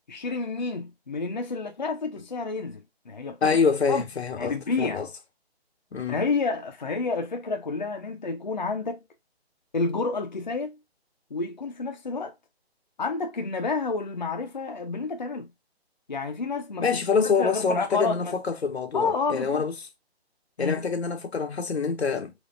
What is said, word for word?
اشتري من مين؟ من الناس اللي خافت السعر ينزل. ما هي ايوه فاهم فاهم قصدك بتبيع. فهي فهي الفكره كلها ان انت يكون عندك الجرأه الكفايه، ويكون في نفس الوقت عندك النباهه والمعرفه باللي انت تعمله. يعني في ناس ماشي خلاص، هو بس هو محتاج ان انا افكر في الموضوع. اه اه يعني وانا بص يعني محتاج ان انا افكر. انا حاسس ان انت